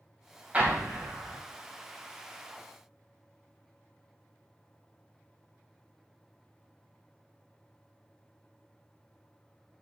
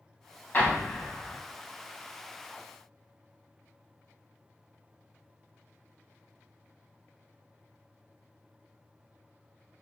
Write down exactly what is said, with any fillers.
(no speech)